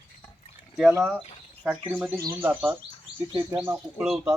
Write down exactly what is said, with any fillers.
त्याला फॅक्टरीमध्ये घेऊन जातात, तिथे त्यांना उकळवतात.